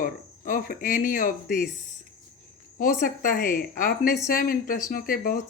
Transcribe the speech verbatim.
Of any of this. हो सकता है आपने स्वयं इन प्रश्नों के बहुत